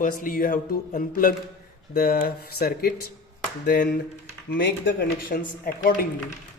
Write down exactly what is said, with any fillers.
firstly you have to unplug the circuit, then make the connections accordingly.